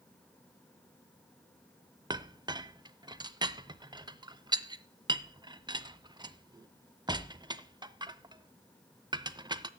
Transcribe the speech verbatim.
(no speech)